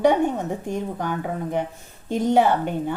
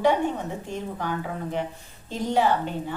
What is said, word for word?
உடனே வந்து தீர்வு காண்றோனுங்க. இல்லை அப்படின்னா